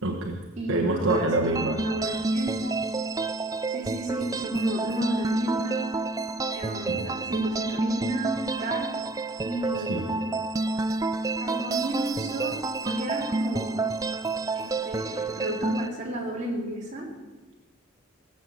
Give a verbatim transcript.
Oke, kayak Iya, motor ada berasa lima. banget gitu. Sisi-sisi psikolog kedekatan cinta, teori kasih bahasa Indonesia, dan filosofi. Sim. Comienzo porque era como este, preguntas para hacer la doble limpieza